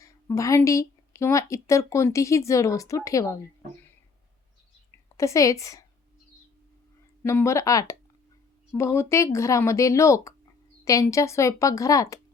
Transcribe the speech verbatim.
भांडी किंवा इतर कोणतीही जड वस्तू ठेवावी. तसेच नंबर आठ, बहुतेक घरामध्ये लोक त्यांच्या स्वयंपाकघरात